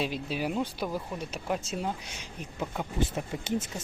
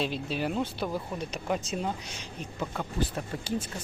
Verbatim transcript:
дев'ять дев'яносто виходить така ціна. І капуста пекінська